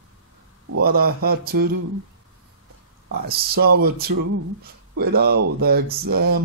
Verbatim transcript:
what I had to do. I saw it through without exam.